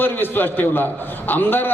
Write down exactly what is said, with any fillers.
विश्वास ठेवला. आमदार